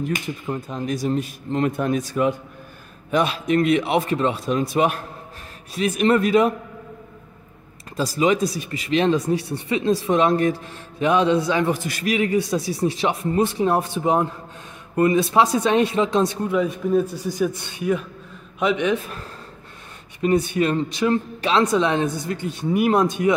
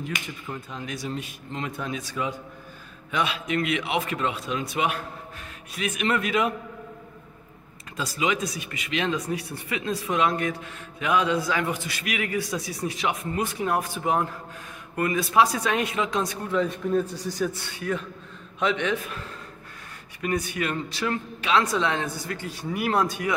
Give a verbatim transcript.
In YouTube-Kommentaren lese, mich momentan jetzt gerade ja, irgendwie aufgebracht hat. Und zwar, ich lese immer wieder, dass Leute sich beschweren, dass nichts ins Fitness vorangeht, ja, dass es einfach zu schwierig ist, dass sie es nicht schaffen, Muskeln aufzubauen. Und es passt jetzt eigentlich gerade ganz gut, weil ich bin jetzt, es ist jetzt hier halb elf, ich bin jetzt hier im Gym ganz alleine, es ist wirklich niemand hier.